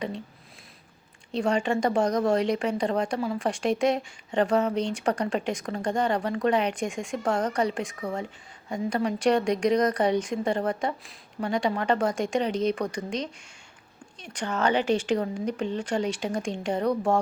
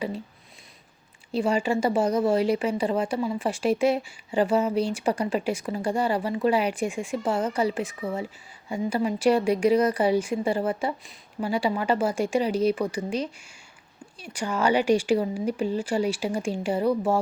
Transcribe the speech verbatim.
వాటర్ని. ఈ వాటర్ అంతా బాగా బాయిల్ అయిపోయిన తర్వాత మనం ఫస్ట్ అయితే రవ్వ వేయించి పక్కన పెట్టేసుకున్నాం కదా, ఆ రవ్వను కూడా యాడ్ చేసేసి బాగా కలిపేసుకోవాలి. అంతా మంచిగా దగ్గరగా కలిసిన తర్వాత మన టమాటా బాత్ అయితే రెడీ అయిపోతుంది. చాలా టేస్టీగా ఉంటుంది, పిల్లలు చాలా ఇష్టంగా తింటారు. బాక్స్